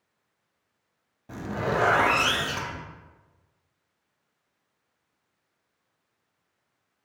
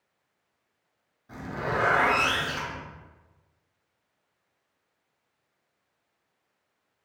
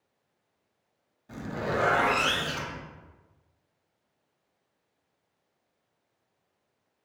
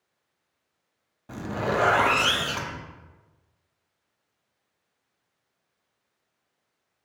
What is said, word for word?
(no speech)